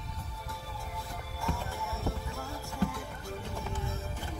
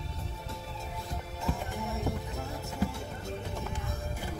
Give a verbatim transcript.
(no speech)